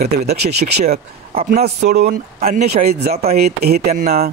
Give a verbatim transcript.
कर्तव्यदक्ष शिक्षक आपणास सोडून अन्य शाळेत जात आहेत हे त्यांना